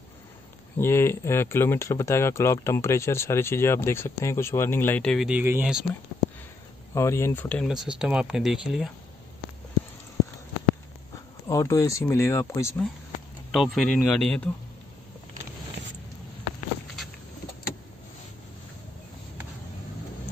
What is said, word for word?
ये किलोमीटर बताएगा, clock, temperature, सारी चीज़ें आप देख सकते हैं। कुछ वार्निंग लाइटें भी दी गई हैं इसमें। और ये इंफोटेनमेंट सिस्टम आपने देख लिया। ऑटो एसी मिलेगा आपको इसमें, टॉप वेरिएंट गाड़ी है तो।